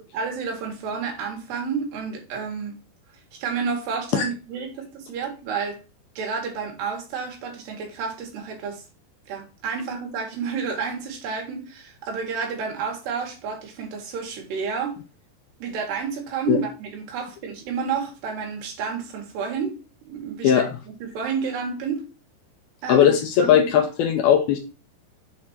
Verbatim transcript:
Alles wieder von vorne anfangen und ähm, ich kann mir noch vorstellen, wie schwierig das, das wird, weil gerade beim Ausdauersport, ich denke, Kraft ist noch etwas ja, einfacher, sage ich mal, wieder reinzusteigen, aber gerade beim Ausdauersport, ich finde das so schwer, wieder reinzukommen, ja. weil mit dem Kopf bin ich immer noch bei meinem Stand von vorhin, wie ja. schnell ich vorhin gerannt bin. Aber das ist ja bei Krafttraining auch nicht